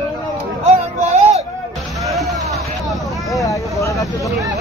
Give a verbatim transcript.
Eh, ayo boleh kasih